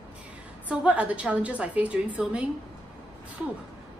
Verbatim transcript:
So what are the challenges I faced during filming? Whew.